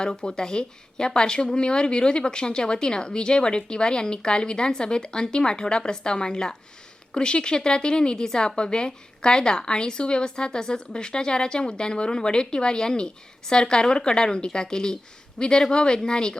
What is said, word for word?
आरोप होत आहे। या पार्श्वभूमीवर विरोधी पक्षांच्या वतीनं विजय वडेट्टीवार यांनी काल विधानसभेत अंतिम आठवडा प्रस्ताव मांडला। कृषी क्षेत्रातील निधीचा अपव्यय, कायदा आणि सुव्यवस्था तसंच भ्रष्टाचाराच्या मुद्द्यांवरून वडेट्टीवार यांनी सरकारवर कडाडून टीका केली। विदर्भ वैज्ञानिक